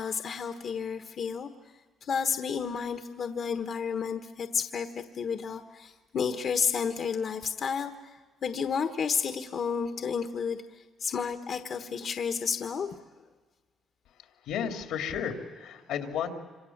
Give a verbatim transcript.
a healthier feel. Plus, being mindful of the environment fits perfectly with a nature centered lifestyle. Would you want your city home to include smart eco features as well? Yes, for sure. I'd want